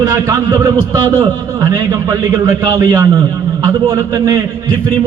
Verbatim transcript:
കാന്തപുരം ഉസ്താദ് അനേകം പള്ളികളുടെ കാളിയാണ്. അതുപോലെ തന്നെ ജിഫ്രി